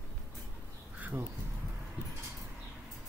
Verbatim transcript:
So